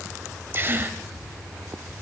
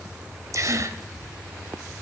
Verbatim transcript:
(no speech)